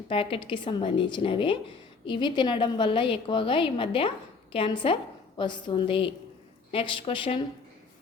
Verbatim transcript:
ప్యాకెట్కి సంబంధించినవి. ఇవి తినడం వల్ల ఎక్కువగా ఈ మధ్య క్యాన్సర్ వస్తుంది. Next question,